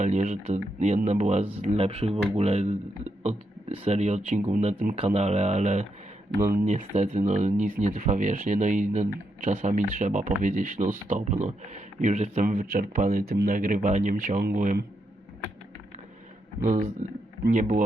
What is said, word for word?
że to jedna była z lepszych w ogóle od serii odcinków na tym kanale, ale no niestety no nic nie trwa wiecznie, no i no, czasami trzeba powiedzieć no stop, no już jestem wyczerpany tym nagrywaniem ciągłym, no nie było